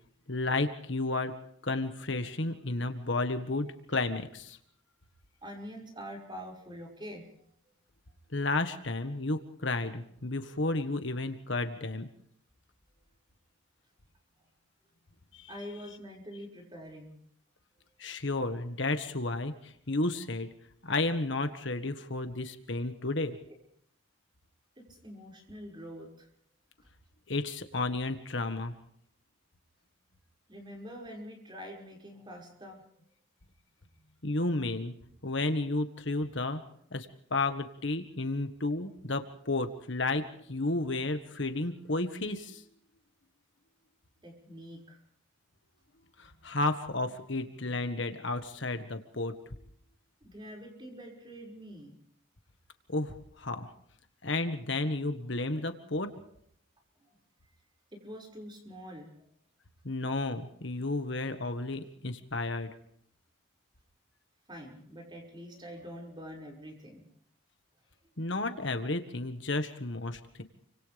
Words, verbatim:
like you are confessing in a Bollywood climax. Onions are powerful, okay? Last time you cried before you even cut them. I was mentally preparing. Sure, that's why you said, I am not ready for this pain today. It's emotional growth. It's onion trauma. Remember when we tried making pasta? You mean when you threw the spaghetti into the pot like you were feeding koi fish? Technique. Half of it landed outside the pot. Gravity betrayed me. Oh, ha. And then you blamed the pot? It was too small. No, you were overly inspired. Fine, but at least I don't burn everything. Not everything, just most things.